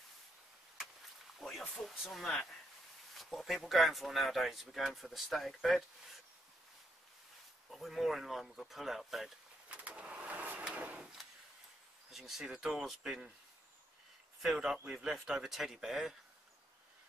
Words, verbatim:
What are your thoughts on that? What are people going for nowadays? Are we going for the static bed? Or are we more in line with a pull-out bed? As you can see, the door's been filled up with leftover teddy bear.